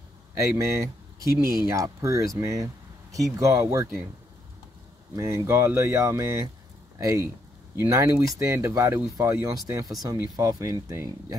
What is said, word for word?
Hey, man, keep me in y'all prayers, man. Keep God working. Man, God love y'all, man. Hey, united we stand, divided we fall. You don't stand for something, you fall for anything.